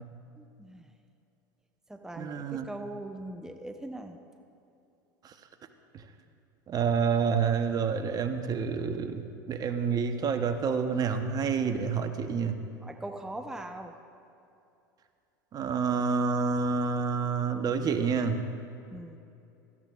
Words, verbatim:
Sao toàn những cái câu dễ thế này? À, rồi để em thử để em nghĩ coi có câu nào hay để hỏi chị nhỉ. Hỏi câu khó vào. À, đối chị nha.